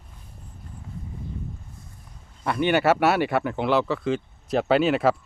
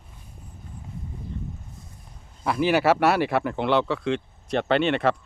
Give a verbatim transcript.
อ่ะนี่นะครับนะนี่ครับในของเราก็คือเจียดไปนี่นะครับ